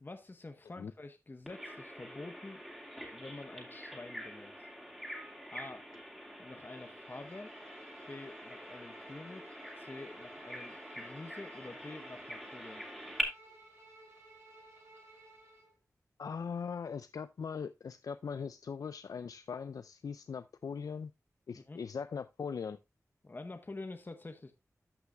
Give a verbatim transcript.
Was ist in Frankreich gesetzlich verboten, wenn man ein Schwein benennt? A. Nach einer Farbe, B. Nach einem König, C. Nach einem Gemüse oder D. nach Napoleon? Ah, es gab mal, es gab mal historisch ein Schwein, das hieß Napoleon. Ich, Mhm. ich sag Napoleon. Weil Napoleon ist tatsächlich